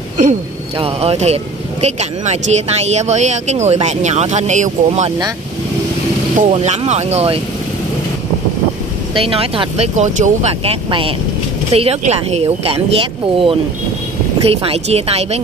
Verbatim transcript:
Trời ơi thiệt, cái cảnh mà chia tay với cái người bạn nhỏ thân yêu của mình á, buồn lắm mọi người. Tí nói thật với cô chú và các bạn, Tí rất là hiểu cảm giác buồn khi phải chia tay với